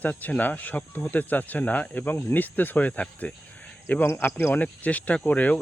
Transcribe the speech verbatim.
চাচ্ছে না, শক্ত হতে চাচ্ছে না এবং নিস্তেজ হয়ে থাকতে, এবং আপনি অনেক চেষ্টা করেও